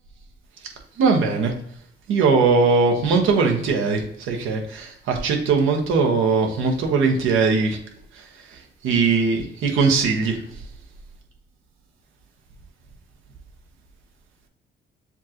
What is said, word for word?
Va bene, io molto volentieri, sai che accetto molto, molto volentieri i, i consigli.